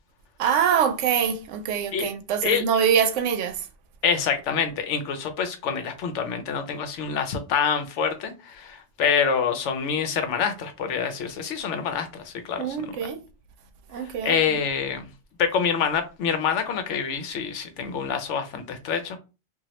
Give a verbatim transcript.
Ah, ok, ok, ok. Y Entonces él, no vivías con ellas. exactamente, incluso pues con ellas puntualmente no tengo así un lazo tan fuerte, pero son mis hermanastras, podría decirse. Sí, son hermanastras, sí, claro, son Ok, hermanastras. ok, ok. Eh, pero con mi hermana, mi hermana con la que viví, sí, sí tengo un lazo bastante estrecho.